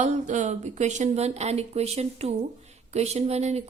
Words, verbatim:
uh, equation one and equation two. Equation one and equation